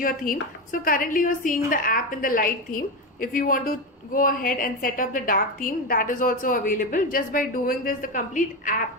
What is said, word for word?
your theme. So currently you're seeing the app in the light theme. If you want to go ahead and set up the dark theme, that is also available. Just by doing this, the complete app